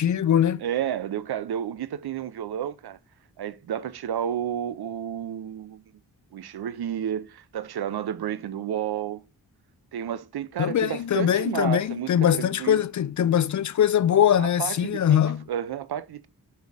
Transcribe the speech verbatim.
antigo, né? É, daí o, cara, daí o Guita tem um violão, cara. Aí dá pra tirar o, o Wish You Were Here, dá pra tirar Another Break in the Wall. Tem umas, tem, cara, tem Também, bastante também, massa, também. Tem música bastante tranquila. coisa, tem, tem bastante coisa boa, A né? parte Sim, de, tem de, aham. a parte de